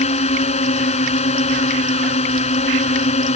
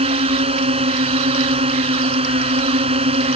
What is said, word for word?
(no speech)